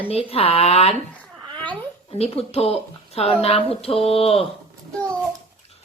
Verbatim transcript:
อันนี้ฐานอันนี้พุทโธชาวนาพุทโธ